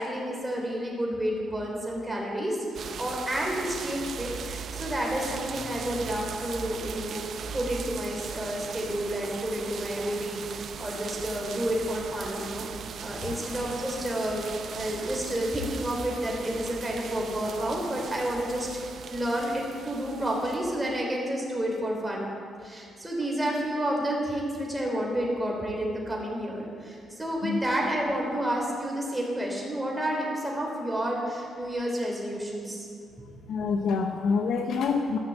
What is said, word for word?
cycling is a really good way to burn some calories or and stay fit. So that is something I would love to you know, put into my uh, schedule and put into my routine, or just uh, do it for fun. You know? uh, instead of just uh, uh, just uh, thinking of it that it is a kind of a workout, but I want to just learn it to do properly so that I can just do it for fun. So these are few of the things which I want to incorporate in the coming year. So with that, I want to ask you the same question. What are some of your New Year's resolutions? Uh, yeah, uh, like you know.